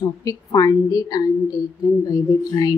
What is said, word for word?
Topic: find the time taken by the train.